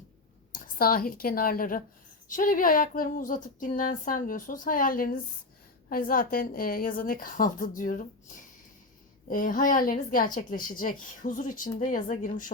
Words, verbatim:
Sahil kenarları. Şöyle bir ayaklarımı uzatıp dinlensem diyorsunuz. Hayalleriniz hani zaten e, yaza ne kaldı diyorum. E, hayalleriniz gerçekleşecek. Huzur içinde yaza girmiş